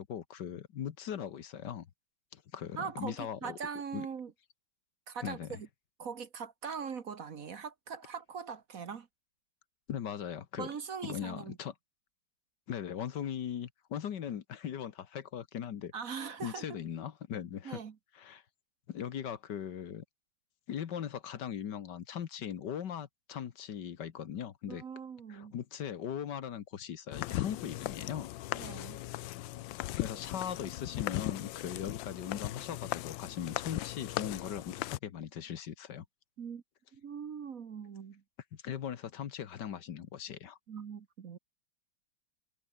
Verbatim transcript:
가지고 그 무츠라고 있어요. 그 아, 거기 미사와 오- 우- 가장, 가장 그, 네네. 거기 가까운 곳 아니에요? 하카, 하코다테랑? 네, 맞아요. 그 원숭이 뭐냐, 사는. 저, 네네. 원숭이, 원숭이는 일본 다 살 것 같긴 한데, 아, 무츠도 있나? 네네. 네. 여기가 그, 일본에서 가장 유명한 참치인 오마 참치가 있거든요. 근데 음, 무츠에 오마라는 곳이 있어요. 이게 항구 이름이에요. 그래서 차도 있으시면 그 여기까지 운전하셔가지고 가시면 참치 좋은 거를 엄청 싸게 많이 드실 수 있어요. 음, 음, 일본에서 참치가 가장 맛있는 곳이에요. 아, 그래요?